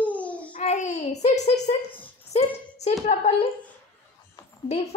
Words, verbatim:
Hey, sit, sit, sit, sit, sit properly. D for